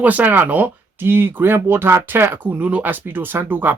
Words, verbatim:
ပွဲဆိုင်ကနော်ဒီ Graham Potter ထက်အခု Nuno Espirito Santo က